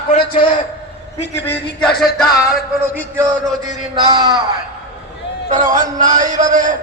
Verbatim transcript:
করেছে পৃথিবীর ইতিহাসে যার কোনো দ্বিতীয় নজির নাই। তারা অন্যায়ভাবে